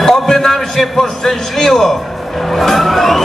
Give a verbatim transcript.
Oby nam się poszczęśliło.